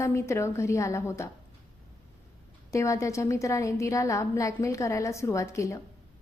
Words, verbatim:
मित्र घरी आला होता तेव्हा त्याच्या मित्राने दिराला ब्लॅकमेल करायला सुरुवात केलं.